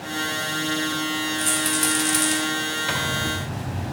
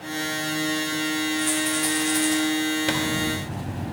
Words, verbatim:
(no speech)